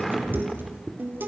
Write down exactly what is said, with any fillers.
(no speech)